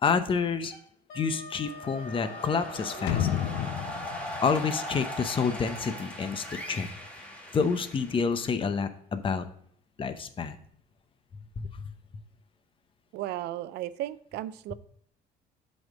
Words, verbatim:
Others use cheap foam that collapses fast. Always check the sole density and stitching. Those details say a lot about lifespan. Well, I think I'm slow.